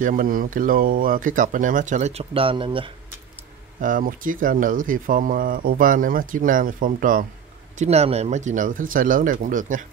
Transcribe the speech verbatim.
Giờ mình cái lô cái cặp anh em á, Charlotte Jordan em nha. À, một chiếc uh, nữ thì form uh, oval em á, chiếc nam thì form tròn. Chiếc nam này mấy chị nữ thích size lớn đây cũng được nha.